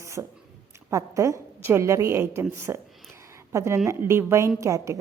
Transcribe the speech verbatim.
പത്ത് jewellery items, പതിനൊന്ന് divine category.